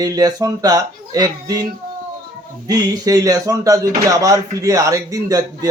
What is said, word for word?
এই লেসনটা একদিন দিই, সেই লেসনটা যদি আবার ফিরিয়ে আরেকদিন